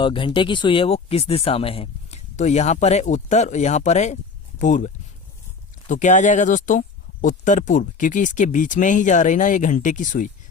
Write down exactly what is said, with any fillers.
घंटे की सुई है वो किस दिशा में है, तो यहाँ पर है उत्तर, यहाँ पर है पूर्व, तो क्या आ जाएगा दोस्तों उत्तर पूर्व, क्योंकि इसके बीच में ही जा रही ना ये घंटे की सुई।